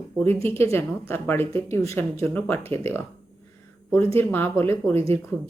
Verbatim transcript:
পরিধিকে যেন তার বাড়িতে টিউশনের জন্য পাঠিয়ে দেওয়া। পরিধির মা বলে পরিধির খুব